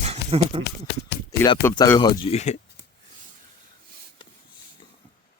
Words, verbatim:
I laptop cały chodzi.